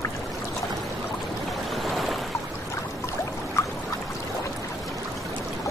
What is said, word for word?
(no speech)